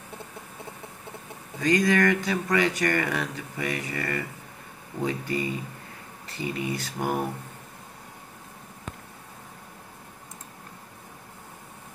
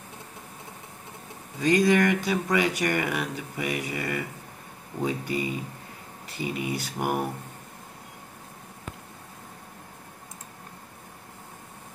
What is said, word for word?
Weather, temperature, and the pressure with the teeny small